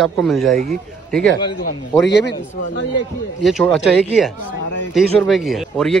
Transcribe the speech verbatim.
आपको मिल जाएगी, ठीक है। और ये भी ये अच्छा एक ही है, तीस रुपए की है। और ये